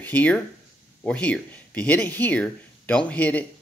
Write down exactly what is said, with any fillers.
here or here. If you hit it here, don't hit it